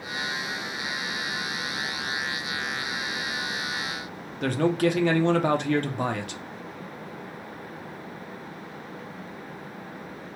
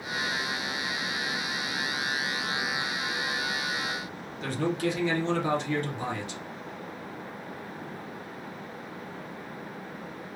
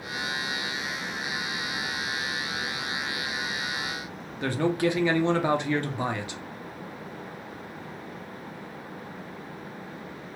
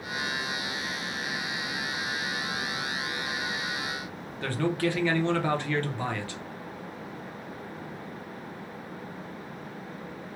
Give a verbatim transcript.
There's no getting anyone about here to buy it.